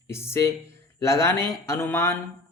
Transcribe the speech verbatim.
इससे लगाने अनुमान